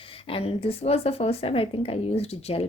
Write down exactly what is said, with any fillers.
And this was the first time I think I used gel